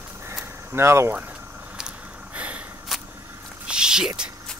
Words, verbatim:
Another one. Shit.